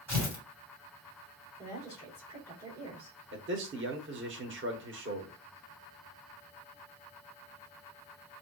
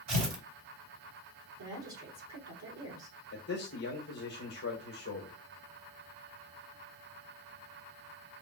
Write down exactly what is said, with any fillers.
The magistrates pricked up their ears. At this, the young physician shrugged his shoulders.